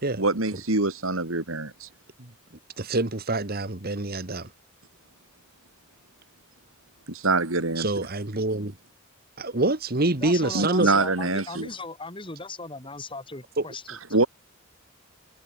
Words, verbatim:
Yeah. What makes you a son of your parents? The simple fact that I'm Benny Adam. It's not a good answer. So I'm born. What's me being that's a son of? Not an answer. Amizo, Amizo, that's not an answer to a question. What?